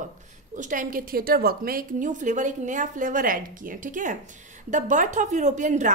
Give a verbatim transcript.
उस टाइम के theatre work में एक न्यू फ्लेवर, एक नया फ्लेवर ऐड किए, ठीक है। The birth of European drama